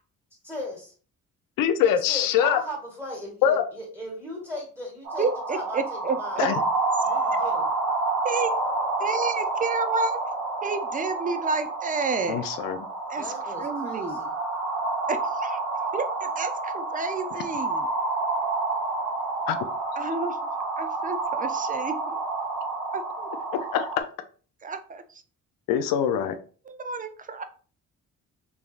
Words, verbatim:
Sis. He said, sis, shut up. If, if, if you take the you take the top, I'll take the bottom. He did, Karen. He did me like that. I'm sorry. That's that crazy. That's crazy. Oh, I feel so ashamed. Oh, gosh. It's all right.